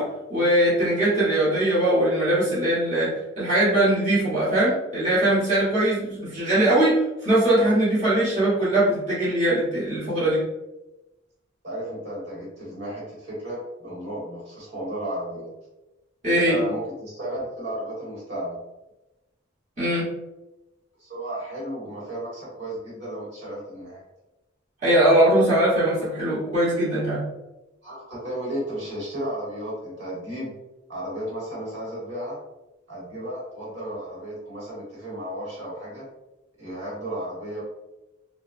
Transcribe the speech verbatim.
والترنجات الرياضيه بقى، والملابس اللي هي الحاجات بقى النضيفه بقى، فاهم؟ اللي هي فاهم سعر كويس مش غالي قوي، وفي نفس الوقت حاجات نضيفه ليه الشباب كلها بتتجه ليها الفتره دي. عارف انت انت جبت في دماغي حته فكره بموضوع بخصوص موضوع العربيات. انت ايه؟ ممكن تشتغل في العربيات المستعمل، امم بس هو حلو وما فيها مكسب كويس جدا لو انت شغلت الناحيه دي. هي العربية مسعرة فيها مكسب حلو كويس جدا فعلا. عارف انت هتعمل ايه؟ انت مش هتشتري عربيات، انت هتجيب عربيات مثلا ناس عايزه تبيعها، هتجيبها توضب العربيه، تكون مثلا متفق مع ورشه او حاجه، هياخدوا العربيه